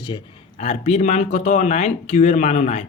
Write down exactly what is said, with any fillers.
আর পির মান কত নাইন, কিউ এর মানও নাইন।